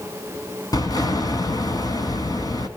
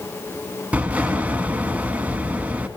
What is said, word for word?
(no speech)